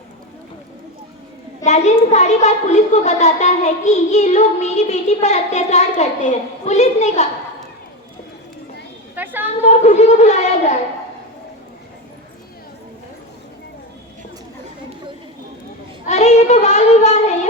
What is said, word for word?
राजेंद्र सारी बात पुलिस को बताता है कि ये लोग मेरी बेटी पर अत्याचार करते हैं। पुलिस ने कहा प्रशांत और खुशी को बुलाया जाए। अरे ये तो बाल विवाह है।